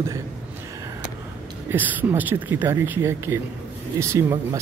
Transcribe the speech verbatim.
है। इस मस्जिद की तारीख यह है कि इसी